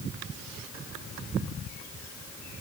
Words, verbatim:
(no speech)